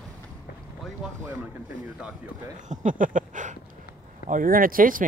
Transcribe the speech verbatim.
While you walk away, I'm going to continue to talk to you, okay? Oh, you're going to chase me.